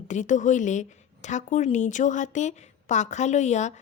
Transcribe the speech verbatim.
নিদ্রিত হইলে ঠাকুর নিজ হাতে পাখা লইয়া